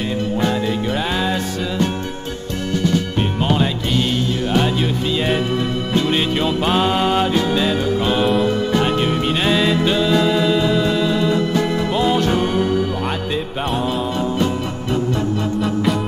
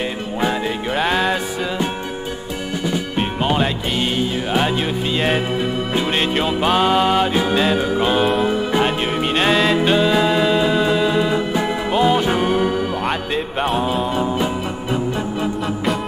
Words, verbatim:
C'est moins dégueulasse. Vivement la quille, adieu fillette, nous n'étions pas du même camp. Adieu Minette, bonjour à tes parents.